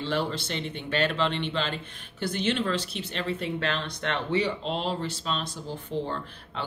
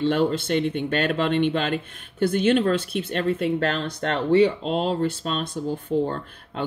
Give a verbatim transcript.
low or say anything bad about anybody, because the universe keeps everything balanced out. We are all responsible for our